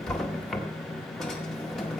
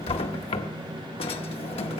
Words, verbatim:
(no speech)